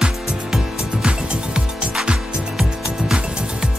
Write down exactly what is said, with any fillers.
(no speech)